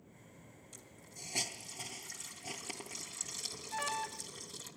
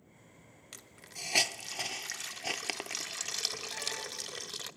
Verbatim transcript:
(no speech)